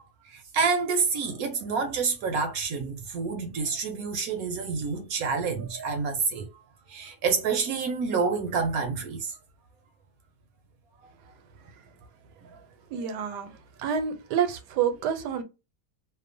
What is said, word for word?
And uh, see, it's not just production, food distribution is a huge challenge, I must say, especially in low income countries. Yeah, and let's focus on